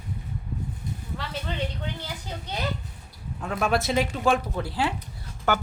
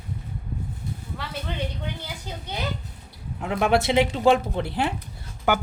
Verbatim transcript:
মাম এগুলো রেডি করে নিয়ে আসি ওকে। আমরা বাবা ছেলে একটু গল্প করি, হ্যাঁ?